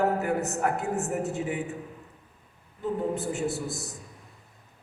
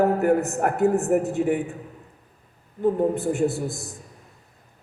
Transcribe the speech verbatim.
um deles, Aquiles da de direita, no nome do Senhor Jesus.